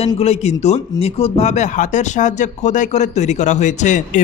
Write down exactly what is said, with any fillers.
ডিজাইনগুলোই কিন্তু নিখুঁতভাবে হাতের সাহায্যে খোদাই করে তৈরি করা হয়েছে।